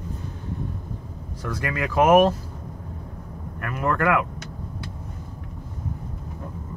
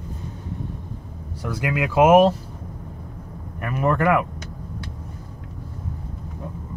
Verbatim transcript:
So just give me a call and we'll work it out.